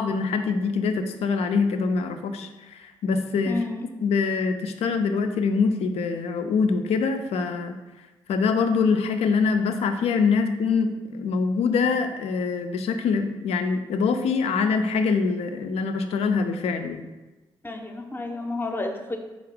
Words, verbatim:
إن حد يدّيكِ data تشتغل عليها كده وما يعرفكش، بس في ناس إمم. بتشتغل دلوقتي remotely بعقود وكده، ف فده برضه الحاجة اللي أنا باسعى فيها إنها تكون موجودة آآ بشكل يعني إضافي على الحاجة ال اللي أنا باشتغلها بالفعل يعني. أيوه، أيوه مهارة إضافية.